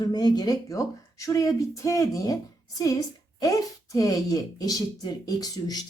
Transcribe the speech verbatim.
Görmeye gerek yok. Şuraya bir t deyin. Siz f t'yi eşittir eksi üç